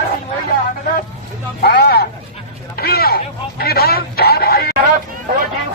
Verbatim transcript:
พี่พี่น้องชาวไทยนะครับตัวจริง